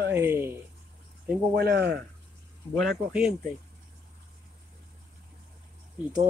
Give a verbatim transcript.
Eh, tengo buena, buena corriente y todo.